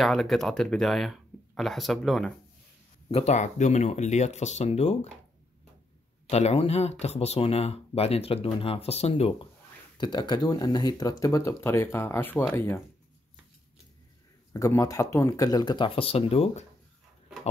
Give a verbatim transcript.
على قطعة البداية على حسب لونه. قطعة دومينو اللي جت في الصندوق طلعونها تخبصونها بعدين تردونها في الصندوق، تتأكدون أنها ترتبت بطريقة عشوائية. قبل ما تحطون كل القطع في الصندوق